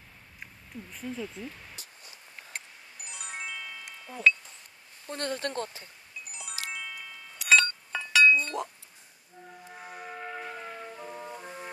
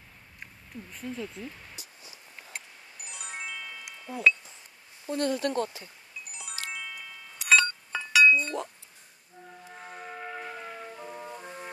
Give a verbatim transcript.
무슨 새지? 오, 오늘 잘 된 것 같아. 우와.